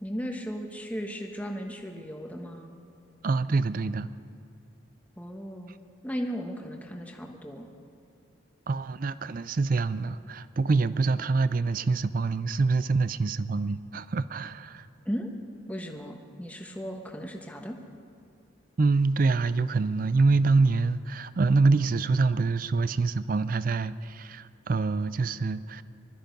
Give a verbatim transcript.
您那时候去是专门去旅游的吗？啊，对的对的。哦，那应该我们可能看的差不多。哦，那可能是这样的，不过也不知道他那边的秦始皇陵是不是真的秦始皇陵。嗯，为什么？你是说可能是假的？嗯，对啊，有可能呢，因为当年，呃，那个历史书上不是说秦始皇他在，呃，就是